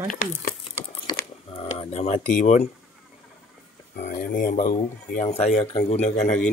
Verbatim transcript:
Mati. Ha, dah mati pun. Ha, yang ni yang baru yang saya akan gunakan hari ni.